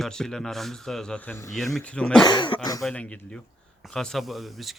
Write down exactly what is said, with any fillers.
Çarşıyla aramızda zaten yirmi kilometre arabayla gidiliyor. Kasaba, biz